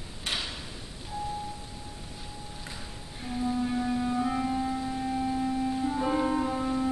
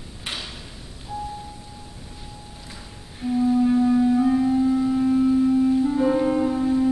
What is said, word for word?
(no speech)